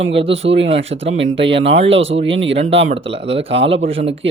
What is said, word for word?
ங்கிறது சூரிய நட்சத்திரம். இன்றைய நாளில் சூரியன் இரண்டாம் இடத்துல, அதாவது காலபுருஷனுக்கு